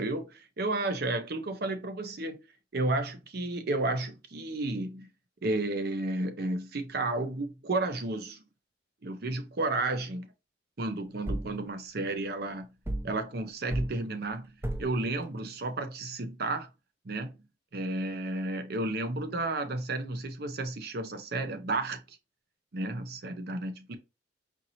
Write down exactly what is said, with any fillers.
Eu, eu acho, é aquilo que eu falei para você. Eu acho que, eu acho que é, é, fica algo corajoso. Eu vejo coragem quando, quando, quando uma série ela, ela consegue terminar. Eu lembro, só para te citar, né? É, eu lembro da, da série, não sei se você assistiu essa série, a Dark, né? A série da Netflix.